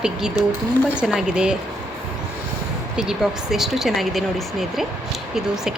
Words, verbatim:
ಪಿಗ್ಗಿದು ತುಂಬ ಚೆನ್ನಾಗಿದೆ. Piggy box ಎಷ್ಟು ಚೆನ್ನಾಗಿದೆ ನೋಡಿ ಸ್ನೇಹಿತರೆ. ಇದು ಸೆಕೆಂಡ್